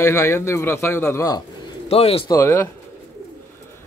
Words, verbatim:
Na jednym wracają na dwa. To jest to, nie?